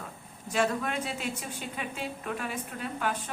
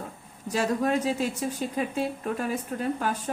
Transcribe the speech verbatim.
জাদুঘরে যেতে ইচ্ছুক শিক্ষার্থী টোটাল স্টুডেন্ট পাঁচশো